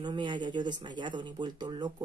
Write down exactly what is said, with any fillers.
no me haya yo desmayado ni vuelto loco